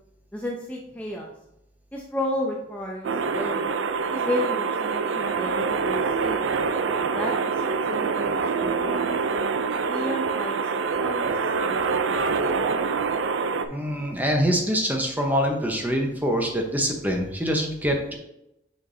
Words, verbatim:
doesn't seek chaos. His role requires will. His daily routine can be a little more stable. That is facilitates organizing, clear plans, and Mm, and his distance from Olympus reinforced that discipline. He doesn't get